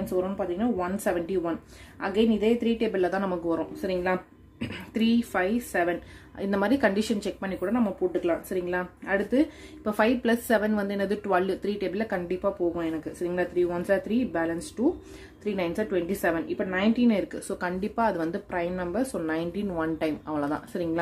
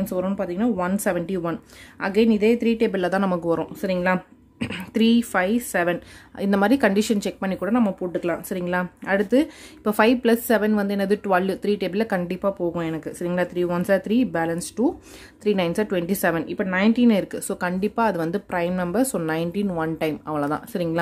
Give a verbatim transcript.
வரும்னு பார்த்தீங்கன்னா one seventy one. Again இதே த்ரீ டேபிளில் தான் நமக்கு வரும் சரிங்களா. த்ரீ ஃபைவ் செவன் இந்த மாதிரி கண்டிஷன் செக் பண்ணி கூட நம்ம போட்டுக்கலாம் சரிங்களா. அடுத்து இப்போ ஃபைவ் ப்ளஸ் செவன் வந்து என்னது டுவெல், த்ரீ டேபிளில் கண்டிப்பாக போகும் எனக்கு சரிங்களா. Three one sir three, balance two, three nine sir twenty seven. இப்போ நைன்டீன் இருக்குது. ஸோ கண்டிப்பாக அது வந்து prime number. So nineteen one time அவ்வளோதான் சரிங்களா.